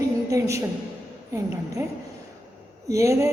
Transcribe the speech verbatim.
intention ఏంటంటే ఏదైతే